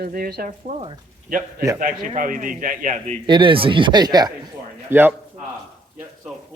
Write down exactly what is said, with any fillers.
So there's our floor. Yep, it's yep. actually probody the exact, yeah, the. It is, yeah. Exact same floor, yep. Yep. Uh, yep, so.